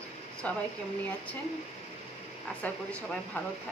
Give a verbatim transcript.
সবাই কেমনি আছেন? আশা করি সবাই ভালো থাকবেন।